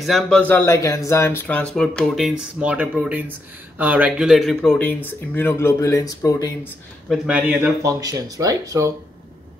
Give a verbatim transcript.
Examples are like enzymes, transport proteins, motor proteins, uh, regulatory proteins, immunoglobulins proteins with many other functions, right? So